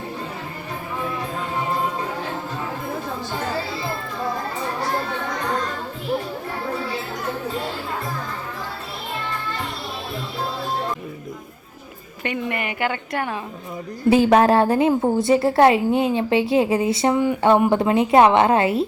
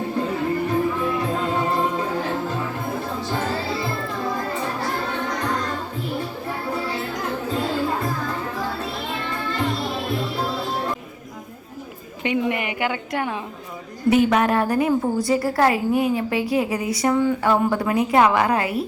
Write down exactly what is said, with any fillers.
പിന്നെ കറക്റ്റാണോ? ദീപാരാധനയും പൂജയൊക്കെ കഴിഞ്ഞ് കഴിഞ്ഞപ്പോഴേക്ക് ഏകദേശം ഒമ്പത് മണിയൊക്കെ ആവാറായി.